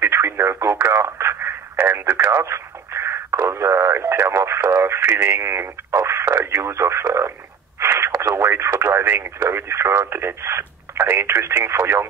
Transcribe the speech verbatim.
between the go-kart and the cars, because uh, in terms of uh, feeling, of uh, use of um, of the weight for driving, it's very different. It's I think interesting for young